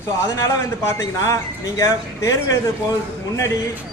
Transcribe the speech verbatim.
so அதனால வந்து பார்த்தீங்கன்னா நீங்கள் தேர்வு எழுத போகிறதுக்கு முன்னாடி